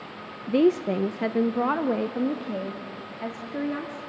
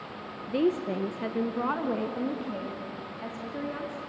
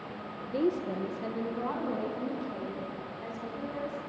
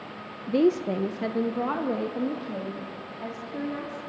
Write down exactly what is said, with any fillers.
These things had been brought away from the cave as curiosities.